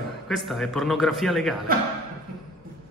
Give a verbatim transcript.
Questa è pornografia legale.